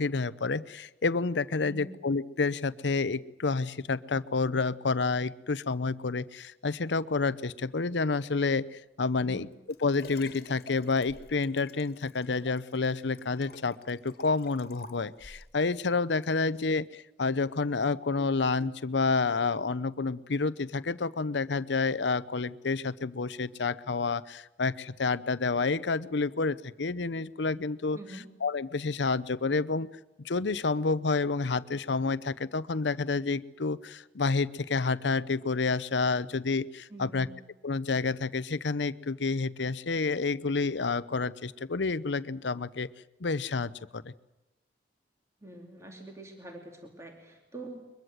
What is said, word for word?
কঠিন হয়ে পড়ে এবং দেখা যায় যে কলিগদের সাথে একটু হাসি ঠাট্টা করা করা, একটু সময় করে আ সেটাও করার চেষ্টা করি যেন আসলে আ মানে একটু পজিটিভিটি থাকে বা একটু এন্টারটেইন থাকা যায় যার ফলে আসলে কাজের চাপটা একটু কম অনুভব হয়। আর এছাড়াও দেখা যায় যে আ যখন আ কোনো লাঞ্চ বা আ অন্য কোনো বিরতি থাকে তখন দেখা যায় আ কলিগদের সাথে বসে চা খাওয়া বা একসাথে আড্ডা দেওয়া এই কাজগুলি করে থাকি। এই জিনিসগুলা কিন্তু হু, হু। অনেক বেশি সাহায্য করে এবং যদি সম্ভব হয় এবং হাতে সময় থাকে তখন দেখা যায় যে একটু বাহির থেকে হাঁটাহাঁটি করে আসা, যদি আ হুম। প্রাকৃতিক কোনো জায়গা থাকে সেখানে একটু গিয়ে হেঁটে আসি। এ এইগুলি আ করার চেষ্টা করি। এগুলা কিন্তু আমাকে বেশ সাহায্য করে। হুম, আসলে বেশ ভালো কিছু উপায়। তো